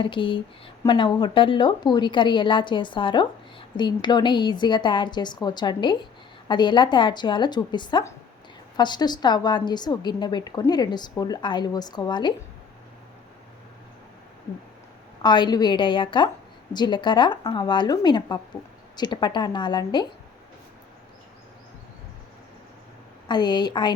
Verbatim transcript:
అందరికీ మన హోటల్లో పూరీ కర్రీ ఎలా చేస్తారో అది ఇంట్లోనే ఈజీగా తయారు చేసుకోవచ్చు అండి. అది ఎలా తయారు చేయాలో చూపిస్తా. ఫస్ట్ స్టవ్ ఆన్ చేసి ఒక గిన్నె పెట్టుకొని రెండు స్పూన్లు ఆయిల్ పోసుకోవాలి. ఆయిల్ వేడయ్యాక జీలకర్ర, ఆవాలు, మినపప్పు చిటపట అనాలండి. అది